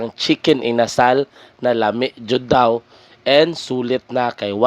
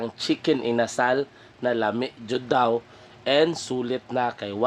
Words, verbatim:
chicken inasal na lami jud daw and sulit na kay